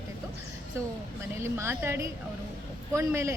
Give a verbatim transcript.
ಇತ್ತು. ಸೊ ಮನೆಯಲ್ಲಿ ಮಾತಾಡಿ ಅವರು ಒಪ್ಕೊಂಡ್ಮೇಲೆ